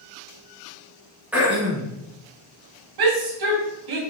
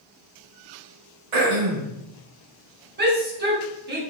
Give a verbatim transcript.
Mister